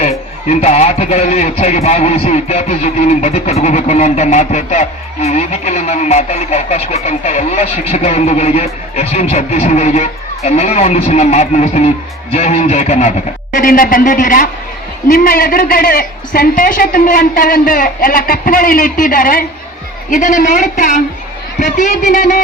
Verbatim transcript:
ಇಂಥ ಆಟಗಳಲ್ಲಿ ಹೆಚ್ಚಾಗಿ ಭಾಗವಹಿಸಿ ವಿದ್ಯಾರ್ಥಿ ಜೊತೆಗೆ ನಿಮ್ಮ ಬದುಕು ಕಟ್ಕೋಬೇಕು ಅನ್ನೋಂಥ ಮಾತು ಹೇಳ್ತಾ ಈ ವೇದಿಕೆಯಲ್ಲಿ ನಾನು ಮಾತಾಡಲಿಕ್ಕೆ ಅವಕಾಶ ಕೊಟ್ಟಂತ ಎಲ್ಲ ಶಿಕ್ಷಕ ಬಂಧುಗಳಿಗೆ ಎಸ್ ಎಂ ಸಿ ಅಧ್ಯಕ್ಷರುಗಳಿಗೆ ತಮ್ಮೆಲ್ಲ ಒಂದಿಸಿ ನಾನು ಮಾತು ಮುಗಿಸ್ತೀನಿ. ಜೈ ಹಿಂದ್, ಜೈ ಕರ್ನಾಟಕ. ಬಂದಿದ್ದೀರಾ, ನಿಮ್ಮ ಎದುರುಗಡೆ ಸಂತೋಷ ತುಂಬುವಂತ ಒಂದು ಎಲ್ಲ ಕಪ್ಪುಗಳು ಇಲ್ಲಿ ಇಟ್ಟಿದ್ದಾರೆ. ಇದನ್ನು ನೋಡುತ್ತಾ ಪ್ರತಿದಿನನೂ